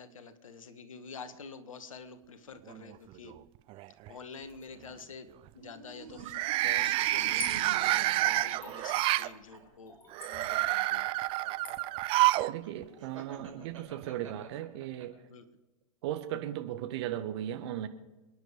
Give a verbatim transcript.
क्या लगता है जैसे कि क्योंकि आजकल लोग बहुत सारे लोग प्रेफ़र कर One रहे हैं more for the क्योंकि goal. All right, all right. Online मेरे ख्याल से Go ahead. ज़्यादा या तो फ कॉस्ट के बेसिस पे या सैलरी के बेसिस पे एक जॉब को प्रेफ़र करते हैं। देखिए अ, ये तो सबसे बड़ी बात है कि बिल्कुल, कॉस्ट कटिंग तो बहुत ही ज़्यादा हो गई है ऑनलाइन।